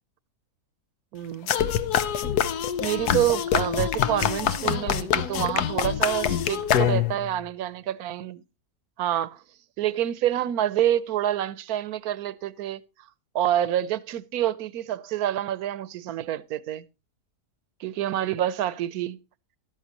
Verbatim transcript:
हुँ। मेरी तो अ, वैसे कॉन्वेंट स्कूल में हुई थी, तो वहाँ थोड़ा-सा स्ट्रिक्ट तो रहता है आने-जाने का टाइम हाँ, लेकिन फिर हम मज़े थोड़ा लंच टाइम में कर लेते थे और जब छुट्टी होती थी सबसे ज़्यादा मज़े हम उसी समय करते थे, क्योंकि हमारी बस आती थी।